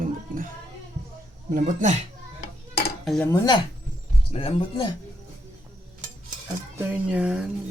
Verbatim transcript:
Malambot na. Malambot na. Alam mo na. Malambot na. After nyan,